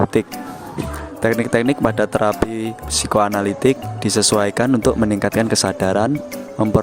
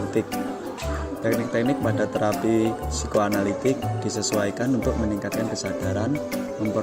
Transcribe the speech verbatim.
Teknik-teknik pada terapi psikoanalitik disesuaikan untuk meningkatkan kesadaran,